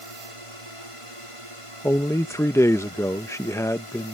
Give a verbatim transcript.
Only three days ago she had been